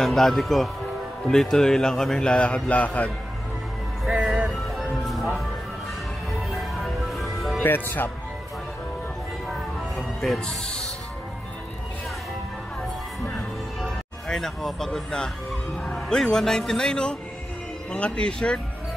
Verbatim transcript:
Ang daddy ko, tuloy-tuloy lang kami lalakad-lakad. Sir. Hmm. Pet shop. Ang pets. Ay nako, pagod na. Uy, one ninety-nine oh. Mga t-shirt.